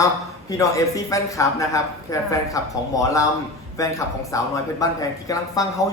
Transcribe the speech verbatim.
พี่น้องเอฟซีแฟนคลับนะครับแฟนคลับของหมอลำแฟนคลับของสาวน้อยเพชรบ้านแพงที่กำลังฟังเขา